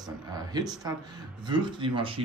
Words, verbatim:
erhitzt hat, wird die Maschine